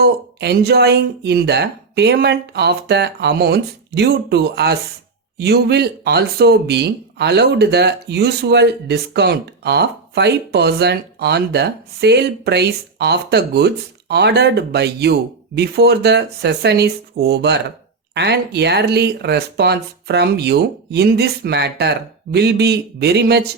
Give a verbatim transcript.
enjoying in the payment of the amounts due to us. You will also be allowed the usual discount of five percent on the sale price of the goods ordered by you before the session is over. An early response from you in this matter will be very much